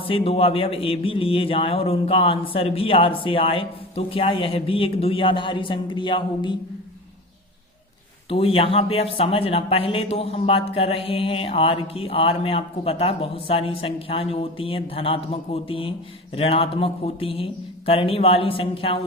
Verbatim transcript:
से दो अवयव ए बी लिए जाएं और उनका आंसर भी आर से आए तो क्या यह भी एक द्विआधारी संक्रिया होगी? तो यहाँ पे आप समझना, पहले तो हम बात कर रहे हैं आर की। आर में आपको पता है बहुत सारी संख्याएं जो होती हैं धनात्मक होती हैं, ऋणात्मक होती हैं, करने वाली संख्या